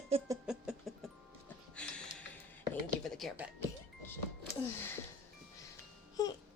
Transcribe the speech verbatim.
Thank you for the care package.